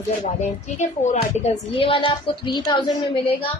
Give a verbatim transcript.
वाले हैं, ठीक है। फोर आर्टिकल्स, ये वाला आपको थ्री थाउजेंड में मिलेगा।